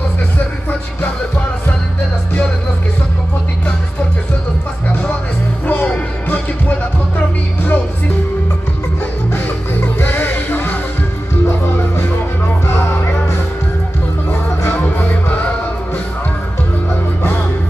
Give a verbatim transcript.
Los que se rifan chingarle para salir de las peores, los que son como titanes porque son los más cabrones. Wow, no hay quien pueda contra mi flow. Sí.